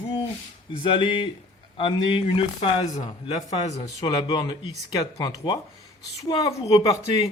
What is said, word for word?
vous allez amener une phase, la phase sur la borne X quatre point trois, soit vous repartez